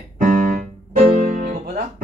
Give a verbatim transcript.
이것보다